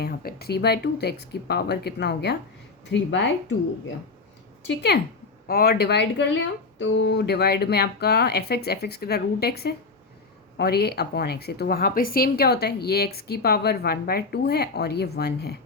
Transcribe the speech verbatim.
यहाँ पे three by two, तो एक्स की पावर कितना हो गया, थ्री बाई टू हो गया। ठीक है, और डिवाइड कर लें हम, तो डिवाइड में आपका एफ एक्स एफ एक्स कितना रूट एक्स है और ये अपॉन एक्स है, तो वहाँ पे सेम क्या होता है, ये एक्स की पावर वन बाई टू है और ये वन है।